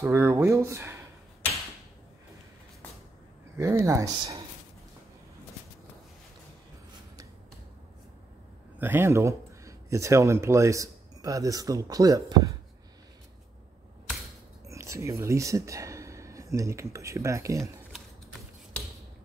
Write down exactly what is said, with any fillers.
The rear wheels, very nice. The handle is held in place by this little clip. So you release it and then you can push it back in.